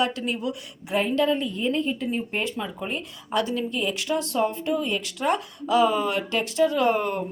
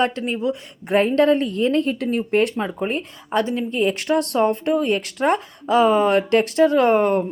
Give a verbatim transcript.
but ನೀವು ಗ್ರೈಂಡರಲ್ಲಿ ಏನೇ ಹಿಟ್ಟು ನೀವು ಪೇಸ್ಟ್ ಮಾಡ್ಕೊಳ್ಳಿ, ಅದು ನಿಮಗೆ ಎಕ್ಸ್ಟ್ರಾ ಸಾಫ್ಟು, ಎಕ್ಸ್ಟ್ರಾ ಟೆಕ್ಸ್ಚರ್